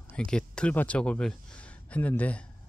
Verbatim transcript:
이렇게 틀밭 작업을 했는데